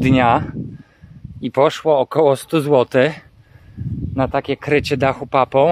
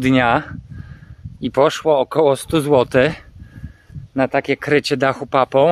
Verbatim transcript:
dnia i poszło około sto złotych na takie krycie dachu papą.